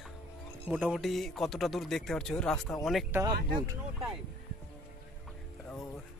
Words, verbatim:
মোটামুটি কতটা দূর দেখতে পাচ্ছ, রাস্তা অনেকটা দূর।